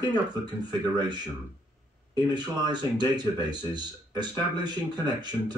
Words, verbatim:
Bring up the configuration. Initializing databases, establishing connection to